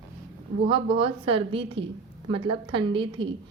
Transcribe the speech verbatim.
वह बहुत सर्दी थी, मतलब ठंडी थी।